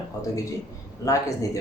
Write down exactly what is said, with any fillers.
কত KG luggage নিতে